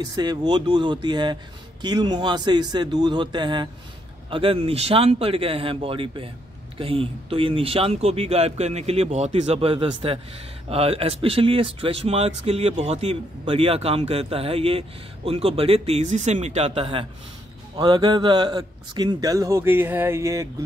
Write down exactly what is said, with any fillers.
इससे वो दूध होती है, कील मुहा से इससे दूध होते हैं। अगर निशान पड़ गए हैं बॉडी पे कहीं तो ये निशान को भी गायब करने के लिए बहुत ही ज़बरदस्त है। स्पेशली ये स्ट्रेच मार्क्स के लिए बहुत ही बढ़िया काम करता है, ये उनको बड़े तेज़ी से मिटाता है। और अगर स्किन डल हो गई है, ये